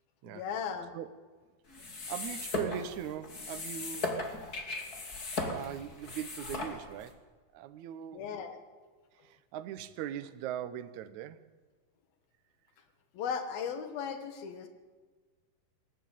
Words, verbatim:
Yeah. Yeah. So I'm huge for this, you know. Have you uh, you've been to the U S, right? Have you Yeah. have you experienced the winter there? Well, I always wanted to see this.